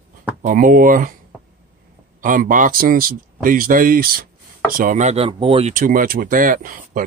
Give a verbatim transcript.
or more unboxings these days, so I'm not going to bore you too much with that. But